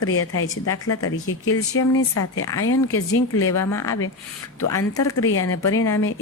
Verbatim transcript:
ક્રિયા થાય છે। દાખલા તરીકે કેલ્શિયમની સાથે આયર્ન કે ઝીંક લેવામાં આવે તો આંતરક્રિયાને પરિણામે